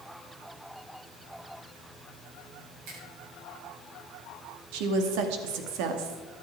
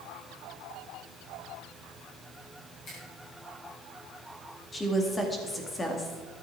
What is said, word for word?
She was such a success.